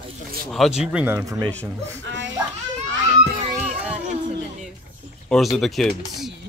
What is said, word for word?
How'd you bring that information? I, I'm very uh, into the news. Or is it the kids?